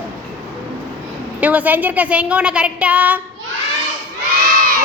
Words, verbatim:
இவங்க செஞ்சிருக்க செங்கோண கரெக்டா?